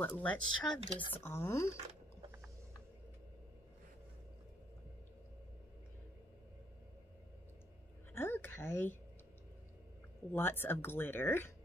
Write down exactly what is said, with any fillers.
But let's try this on. Okay. Lots of glitter.